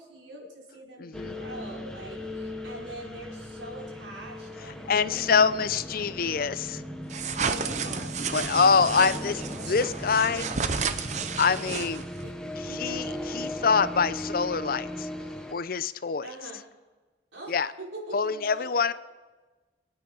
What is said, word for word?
cute to see them Mhm. grow, like and then they're so attached, and And they're so mischievous. Oh. When oh, I this this guy, I mean, he he thought my solar lights were his Uh-huh. toys. Yeah, pulling every Oh. one